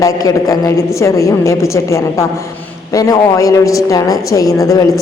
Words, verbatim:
ഉണ്ടാക്കിയെടുക്കാൻ കഴിയും. ചെറിയ ഉണ്ണിയപ്പച്ചട്ടിയാണ് കേട്ടോ. പിന്നെ ഓയിൽ ഒഴിച്ചിട്ടാണ് ചെയ്യുന്നത്. വെളിച്ചെണ്ണ